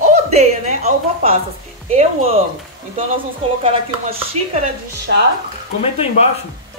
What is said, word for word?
odeia, né? A uva passas. Eu amo. Então nós vamos colocar aqui uma xícara de chá. Comenta aí embaixo.